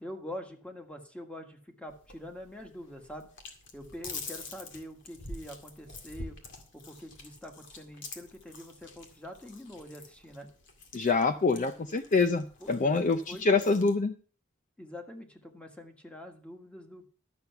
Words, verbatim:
Eu gosto de, quando eu vou assistir, eu gosto de ficar tirando as minhas dúvidas, sabe? Eu, eu quero saber o que, que aconteceu, ou por que isso está acontecendo. E pelo que entendi, você falou que já terminou de assistir, né? Já, pô, já com certeza. É bom eu te tirar essas dúvidas. Exatamente, então começa a me tirar as dúvidas do